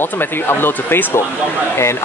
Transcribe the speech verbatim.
automatically upload to Facebook, and